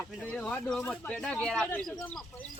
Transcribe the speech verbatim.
વાડો મત પેડા ઘેર આપી દો